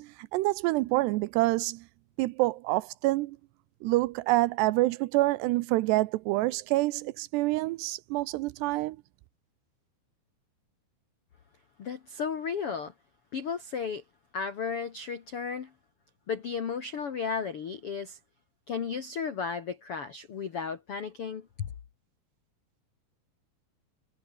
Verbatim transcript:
And that's really important because people often look at average return and forget the worst case experience most of the time. That's so real. People say average return, but the emotional reality is, can you survive the crash without panicking?